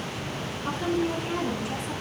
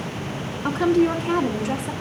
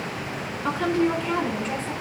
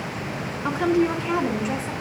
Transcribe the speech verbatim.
I'll come to your cabin and dress up